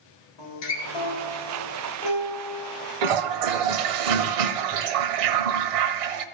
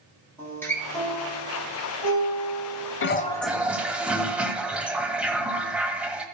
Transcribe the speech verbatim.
(no speech)